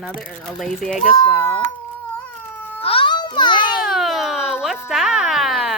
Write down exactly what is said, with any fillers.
Another a lazy egg as well. Oh my! Whoa, God. What's that?